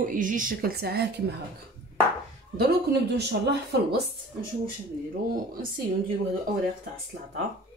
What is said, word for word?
يجي الشكل تاعها كيما هكا. دروك نبدو ان شاء الله في الوسط نشوفوا واش نديرو. نسيو نديرو هادو اوراق تاع السلطه